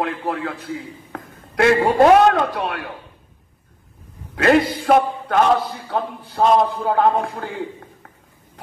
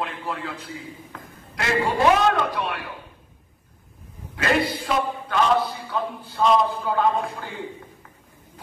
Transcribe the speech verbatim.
କରିଅଛି ତେ ଭୁବନ ଜୟ ବେଶ ଦାସୀ କଂସାସୁର ନାମ ଶୁଣି